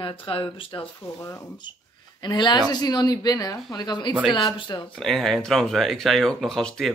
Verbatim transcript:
uh, truien besteld voor uh, ons. En helaas ja. is die nog niet binnen, want ik had hem iets maar te laat besteld. En, en trouwens, hè, ik zei je ook nog als tip.